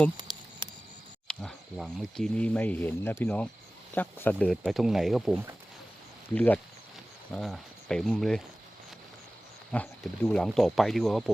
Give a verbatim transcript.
หลังเมื่อกี้นี้ไม่เห็นนะพี่น้องจักเสดิร์ดไปตรงไหนครับผมเลือดเต็มเลยเดี๋ยวไปดูหลังต่อไปดีกว่าครับผม